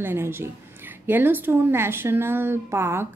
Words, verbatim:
energy. Yellowstone National Park